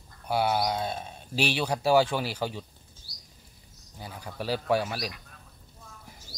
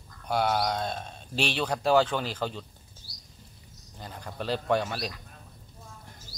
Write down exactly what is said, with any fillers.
ดีอยู่ครับแต่ว่าช่วงนี้เขาหยุดนี่นะครับก็เลยปล่อยออกมาเล่น